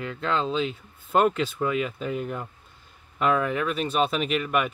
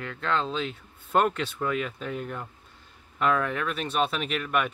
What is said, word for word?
Here, golly, focus, will you? There you go. All right, everything's authenticated by